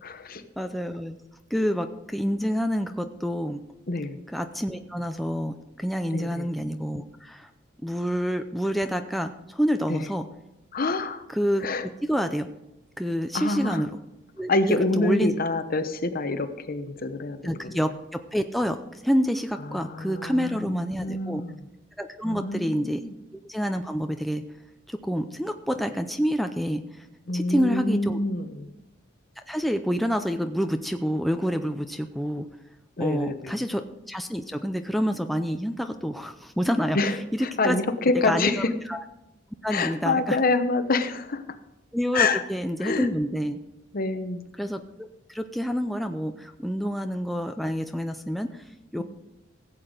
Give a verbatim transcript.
맞아요. 그 막 그 인증하는 그것도 네. 그 아침에 일어나서 그냥 인증하는 게 네네. 아니고 물 물에다가 손을 네. 넣어서 그거를 찍어야 돼요, 그 아. 실시간으로. 아 이게 그게 그렇게 올린 오늘이다 몇 시다 이렇게 인증을 해야 예 그게 되나요? 옆 옆에 떠요. 그 현재 시각과 그 아. 카메라로만 해야 되고 음. 약간 그런 것들이 아. 인제 인증하는 방법이 되게 쪼끔 생각보다 약간 치밀하게 치팅을 하기 좀 음. 사 사실 뭐 일어나서 이거 물 묻히고 얼굴에 물 묻히고 어 네네네. 다시 저 잘 수는 있죠. 근데 그러면서 많이 현타가 또 오잖아요. 아 '이렇게까지 내가 이렇게까지. 아니면 내가 인간이 아니다.' 약간 맞아요, 맞아요. 일부러 그렇게 인제 해 둔 건데 네. 그래서 그 그렇게 하는 거랑 뭐 운동하는 거 만약에 정해 놨으면 요